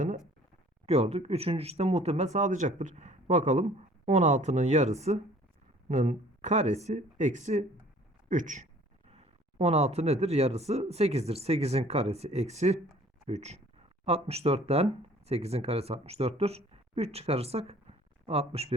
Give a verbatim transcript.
gördük. Üçüncüsü de muhtemel sağlayacaktır. Bakalım on altının yarısının karesi eksi üç. on altı nedir? Yarısı sekizdir. sekizin karesi eksi üç. altmış dörtten sekizin karesi altmış dörttür. üç çıkarırsak altmış bir